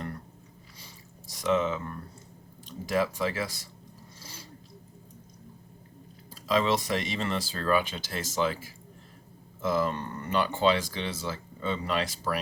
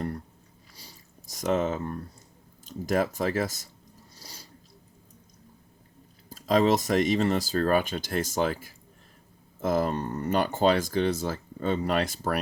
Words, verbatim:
um, depth, I guess. I will say, even though Sriracha tastes like um, not quite as good as like a nice brand